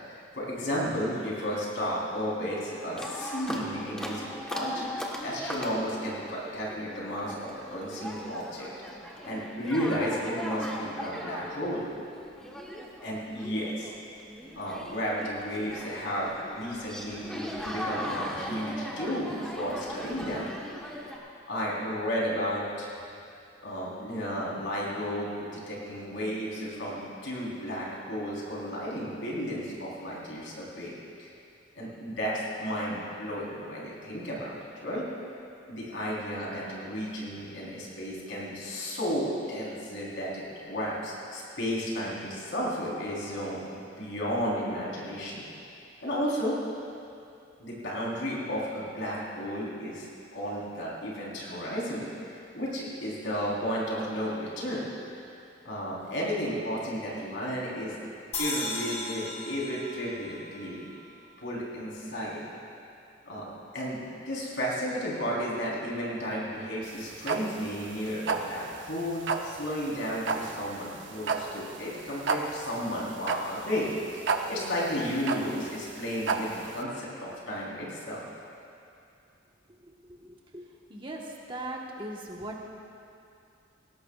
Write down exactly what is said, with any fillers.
For example, if a star orbits a seemingly invisible object, astronomers can ca- calculate the mass of the unseen object and realize it must be a black hole. And yes, uh, gravity waves have recently become a huge tool for studying them. I read about um, you know, LIGO detecting waves from two black holes colliding billions of light years away. And that's mind blowing when you think about it, right? The idea that a region in space can be so dense that it wraps space time itself is uh, beyond imagination. And also, the boundary of a black hole is called the event horizon, which is the point of no return. Uh, anything crossing that line is irretrievably irretrievably pulled inside. Uh, and this fascinating part is that even time behaves strangely near a black hole, slowing down as someone close to it compared to someone far away. It's like the universe is playing with the concept of time itself. Yes, that is what